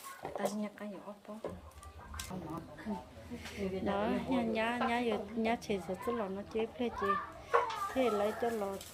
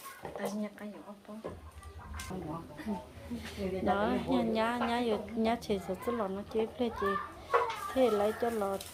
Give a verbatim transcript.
nhá nó nhá nhá nhá nhá chỉ sợ nó chế ple chế thế lấy cho lọ